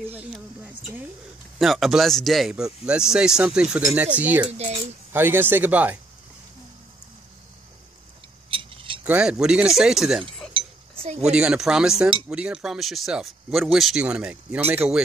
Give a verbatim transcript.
Everybody have a blessed day. No, a blessed day, but let's say something for the next year. Day. How are you going to say goodbye? Go ahead. What are you going to say to them? What are you going to promise them? What are you going to promise yourself? What wish do you want to make? You don't make a wish.